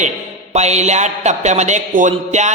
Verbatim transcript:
पहिल्या टप्प्यामध्ये कोणत्या